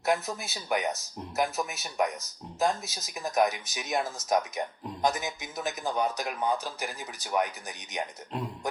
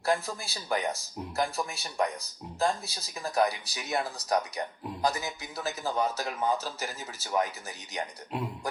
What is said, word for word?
Confirmation bias confirmation bias താൻ വിശ്വസിക്കുന്ന കാര്യം ശരിയാണെന്ന് സ്ഥാപിക്കാൻ അതിനെ പിന്തുണയ്ക്കുന്ന വാർത്തകൾ മാത്രം തിരഞ്ഞുപിടിച്ച് വായിക്കുന്ന രീതിയാണിത്.